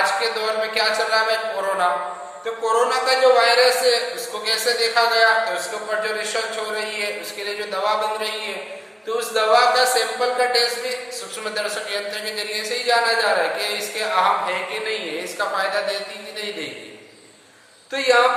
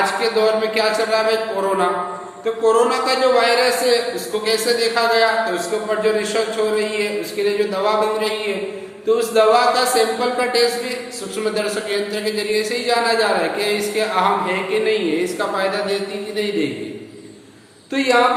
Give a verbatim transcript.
आज के दौर में क्या चल रहा है भाई, कोरोना। तो कोरोना का जो वायरस है उसको कैसे देखा गया, तो उसके ऊपर जो रिसर्च हो रही है, उसके लिए जो दवा बन रही है, तो उस दवा का सैंपल का टेस्ट भी सूक्ष्मदर्शक यंत्र के जरिए से ही जाना जा रहा है कि इसके अहम है कि नहीं है, इसका फायदा देती कि नहीं देगी। तो यहाँ